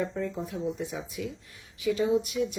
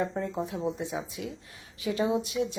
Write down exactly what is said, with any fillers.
ব্যাপারে কথা বলতে চাচ্ছি, সেটা হচ্ছে